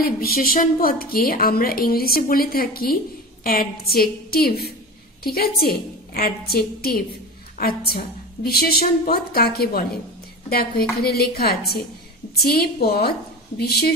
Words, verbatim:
বিশেষণ পদকে আমরা ইংলিশে বলে থাকি অ্যাডজেক্টিভ। ঠিক আছে, অ্যাডজেক্টিভ। আচ্ছা, বিশেষণ পদ কাকে বলে? দেখো এখানে লেখা আছে যে পদ বিশেষ